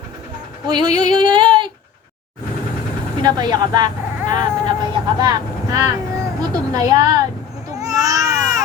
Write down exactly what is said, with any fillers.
Uy, uy, uy, uy, uy! Pinapaya ka ba? Ha? Pinapaya ka ba? Ha? Gutom na yan. Gutom na.